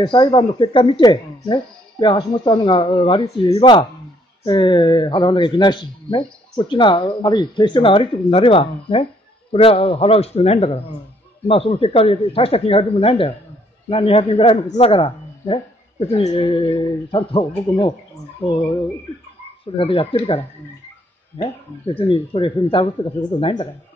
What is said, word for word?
裁判の結果見て、ね、いや、橋本さんのが悪いと言えば、えー、払わなきゃいけないし、ね、こっちが悪い、警視庁が悪いということになれば、ね、これは払う必要ないんだから。まあ、その結果で大した金額でもないんだよ。何百円ぐらいのことだから、ね、別に、えー、ちゃんと僕も、それでやってるから、ね、別にそれ踏み倒すとかそういうことないんだから。